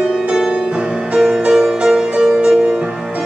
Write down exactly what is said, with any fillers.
(no speech)